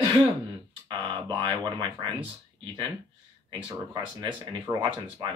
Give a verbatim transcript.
uh, by one of my friends, Ethan. Thanks for requesting this, and if you're watching this, by